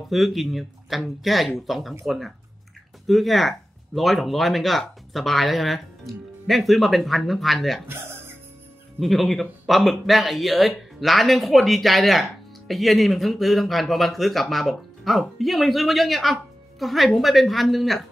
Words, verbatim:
ซื้อกินกันแค่อยู่สองสามคนอ่ะซื้อแค่ร้อยสองร้อยมันก็สบายแล้วใช่ไหมแม่งซื้อมาเป็นพันทั้งพันเลยปลาหมึกแม่งไอ้เอ้ยร้านแม่งโคตรดีใจเลยไอ้เหี้ยนี่มันทั้งซื้อทั้งพันพอมันซื้อกลับมาบอกเอ้าเหี้ยมันซื้อมาเยอะเงี้ยเอ้าก็ให้ผมไปเป็นพันหนึ่งเนี่ย